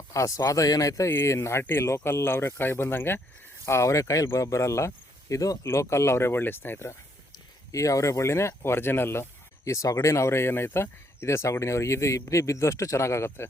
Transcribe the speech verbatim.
ಆ ಸ್ವಾದ ಏನೈತೆ ಈ ನಾಟಿ ಲೋಕಲ್ ಅವರೆಕಾಯಿ ಬಂದಂಗೆ ಆ ಅವರೆಕಾಯಲ್ಲಿ ಬ ಬರಲ್ಲ ಇದು ಲೋಕಲ್ ಅವರೆ ಬಳ್ಳಿ ಸ್ನೇಹಿತರೆ. ಈ ಅವರೆ ಬಳ್ಳಿನೇ ಒರಿಜಿನಲ್ಲು. ಈ ಸೊಗಡಿನ ಅವರೆ ಏನೈತೆ ಇದೇ ಸೊಗಡಿನ ಅವರೆ. ಇದು ಇಬ್ಬನಿ ಬಿದ್ದಷ್ಟು ಚೆನ್ನಾಗಾಗುತ್ತೆ.